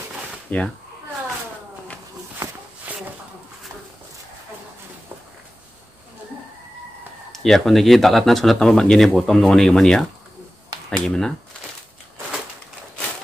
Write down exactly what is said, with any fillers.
Ya. Ya, kon lagi tak latna sunat nama gini bottom noni gimana ya? Lagi mana?